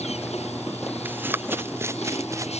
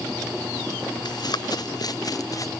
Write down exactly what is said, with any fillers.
(no speech)